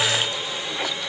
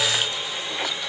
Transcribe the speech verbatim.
(no speech)